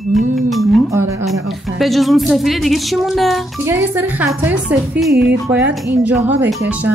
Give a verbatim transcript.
مم. آره آره آفرین. به جز اون سفیده دیگه چی مونده؟ دیگه یه سری خطای سفید باید اینجاها بکشن.